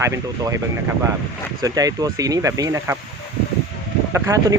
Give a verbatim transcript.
เป็นตัวโตให้เบิ่งนะครับว่าสนใจตัวสีนี้แบบนี้นะครับราคาตัวนี้